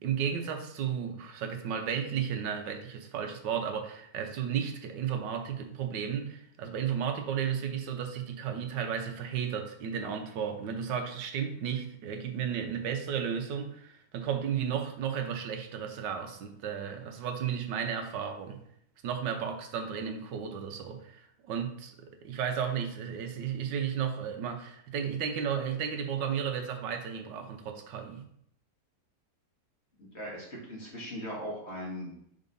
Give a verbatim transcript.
im Gegensatz zu, ich sage jetzt mal, weltlichen, äh, weltlich ist falsches Wort, aber äh, zu Nicht-Informatik-Problemen. Also bei Informatikproblemen ist es wirklich so, dass sich die K I teilweise verheddert in den Antworten. Wenn du sagst, es stimmt nicht, äh, gib mir eine, eine bessere Lösung, dann kommt irgendwie noch, noch etwas Schlechteres raus. Und äh, das war zumindest meine Erfahrung. Es sind noch mehr Bugs dann drin im Code oder so. Und ich weiß auch nicht, es ist wirklich noch, ich denke, ich denke, noch, ich denke die Programmierer wird es auch weiterhin brauchen, trotz K I. Ja, es gibt inzwischen ja auch ein